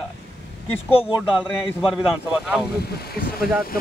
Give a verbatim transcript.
किसको वोट डाल रहे हैं इस बार विधानसभा चुनाव में?